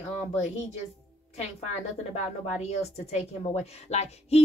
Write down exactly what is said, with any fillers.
um, but he just can't find nothing about nobody else to take him away. Like, he